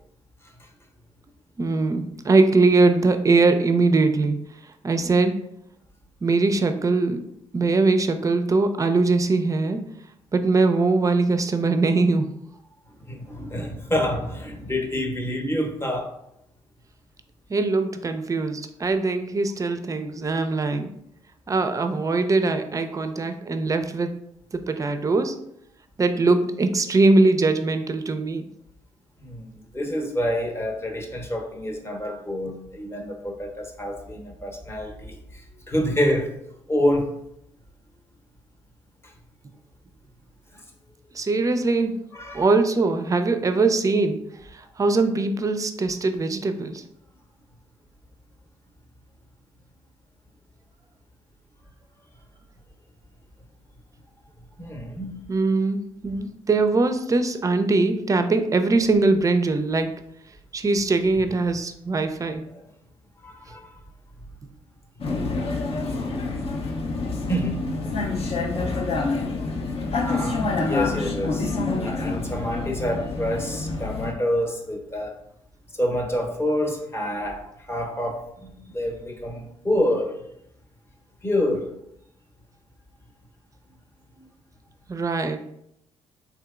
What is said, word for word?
Hmm. I cleared the air immediately. I said, मेरी शक्ल भैया मेरी शक्ल तो आलू जैसी है बट मैं वो वाली कस्टमर नहीं हूँ. Did he believe you? He looked confused. I think he still thinks I'm lying. Uh, avoided eye, eye contact and left with the potatoes that looked extremely judgmental to me. This is why uh, traditional shopping is never bored. Even the potatoes has been a personality to their own. Seriously, also, have you ever seen how some people's tested vegetables? Hmm. Mm, there was this auntie tapping every single brinjal like she's checking it as Wi Fi. Saint-Michel, Notre-Dame. Attention à la Yes, yes, marche en yes. descendant du train. And some aunties have pressed tomatoes with uh, so much of force, ha- half of them become poor, pure. Right.